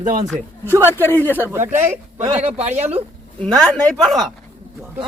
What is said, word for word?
જવાન છે. શું વાત કરી લે સર? બટાઈ બટાકા પાડી આલું ના નહીં પાડવા.